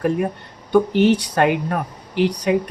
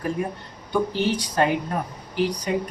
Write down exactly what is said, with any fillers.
कर लिया। तो ईच साइड ना ईच साइड